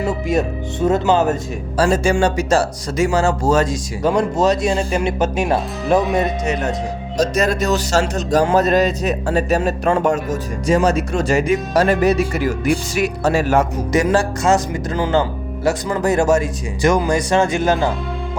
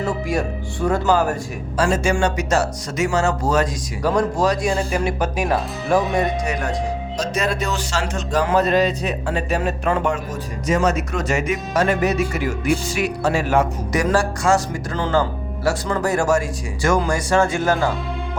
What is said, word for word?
નું પિયર સુરતમાં આવેલ છે અને તેમના પિતા સધીમાના ભુવાજી છે. ગમન ભુવાજી અને તેમની પત્નીના લવ મેરેજ થયેલા છે. અત્યારે તેઓ સાંથલ ગામમાં જ રહે છે અને તેમને ત્રણ બાળકો છે, જેમાં દીકરો જયદીપ અને બે દીકરીઓ દીપશ્રી અને લાખુ. તેમના ખાસ મિત્રનું નામ લક્ષ્મણભાઈ રબારી છે, જેઓ મહેસાણા જિલ્લાના